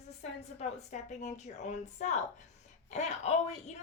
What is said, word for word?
a sense about stepping into your own self. And I always, you know,